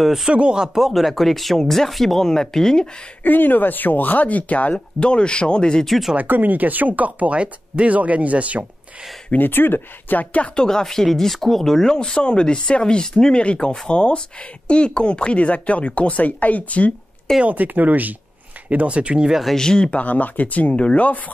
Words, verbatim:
Euh, second rapport de la collection Xerfi Brand Mapping, une innovation radicale dans le champ des études sur la communication corporate des organisations. Une étude qui a cartographié les discours de l'ensemble des services numériques en France, y compris des acteurs du conseil I T et en technologie. Et dans cet univers régi par un marketing de l'offre,